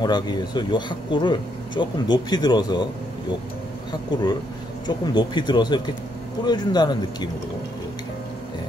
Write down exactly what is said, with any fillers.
하기 위해서 이 학구를 조금 높이 들어서 이 학구를 조금 높이 들어서 이렇게 뿌려준다는 느낌으로 이렇게 예,